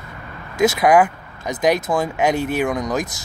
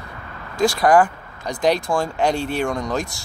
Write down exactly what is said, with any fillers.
This car has daytime L E D running lights.